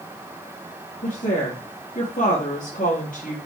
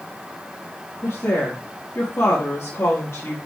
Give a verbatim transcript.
Who's there? Your father is calling to you.